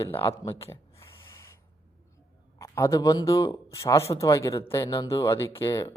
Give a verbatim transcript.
ಇಲ್ಲ ಆತ್ಮಕ್ಕೆ. ಅದು ಬಂದು ಶಾಶ್ವತವಾಗಿರುತ್ತೆ, ಇನ್ನೊಂದು ಅದಕ್ಕೆ